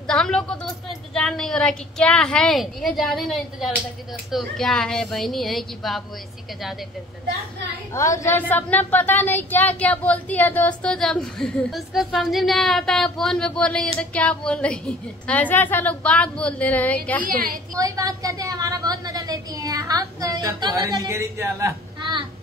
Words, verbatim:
तो हम लोग को दोस्तों इंतजार नहीं हो रहा कि क्या है, ये ज्यादा ना इंतजार होता कि दोस्तों क्या है, बहनी है कि बाबू, इसी का ज्यादा टेंशन। और जब सपना पता नहीं क्या क्या बोलती है दोस्तों, जब उसको समझ में नहीं आता है, फोन में बोल रही है तो क्या बोल रही है, ऐसा ऐसा लोग बात बोल दे रहे हैं। क्या कोई बात कहते हैं, हमारा बहुत मजा लेती है। आप